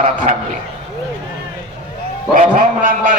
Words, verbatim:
থাকবে। প্রথম নাম্বার